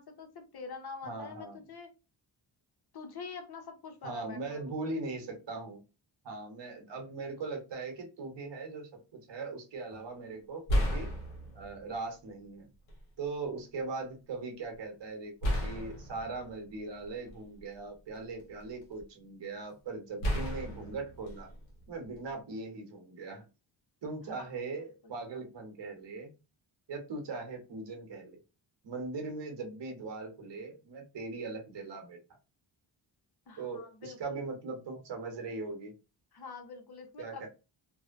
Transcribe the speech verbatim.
से तो सिर्फ तेरा नाम आता हाँ है, मैं हाँ तुझे तुझे ही अपना सब कुछ बना हाँ, मैं बैठा हूँ। भूल ही नहीं सकता हूँ। हाँ, मैं अब मेरे को लगता है कि तू ही है जो सब कुछ है, उसके अलावा मेरे को कोई भी अ, रास नहीं है। तो उसके बाद कवि क्या कहता है, देखो कि सारा मदिरालय घूम गया, प्याले प्याले को चूम गया, पर जब तूने घूंघट खोला, मैं बिना पिए ही झूम गया। तुम चाहे वाह, बढ़िया। पागलपन कह ले, या तू चाहे पूजन कह ले, मंदिर में जब भी द्वार खुले, मैं तेरी अलख जला बैठा। तो हाँ इसका भी बिल्कुल। मतलब तुम समझ रही होगी हाँ बिल्कुल, इसमें क्या कब, कर।